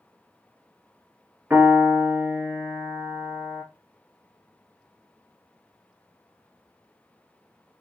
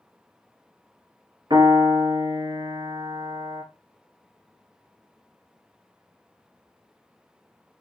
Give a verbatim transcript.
(no speech)